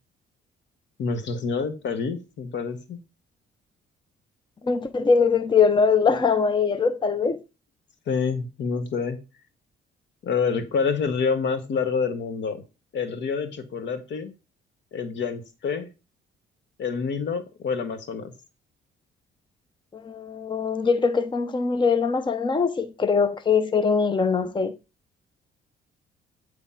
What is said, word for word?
Nuestra Señora de París, me parece. Mucho tiene sentido, ¿no? Es la dama de hierro, tal vez. Sí, no sé. A ver, ¿cuál es el río más largo del mundo? ¿El río de chocolate, el Yangtze, el Nilo o el Amazonas? Mm, yo creo que está entre el Nilo y el Amazonas y creo que es el Nilo, no sé.